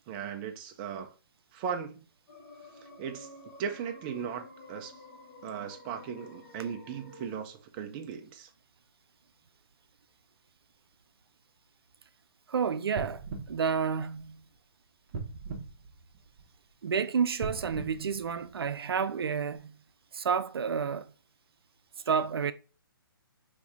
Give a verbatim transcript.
and it's uh, fun. It's definitely not uh, sp- uh, sparking any deep philosophical debates. Oh yeah, the baking shows and which is one I have a soft uh, stop with.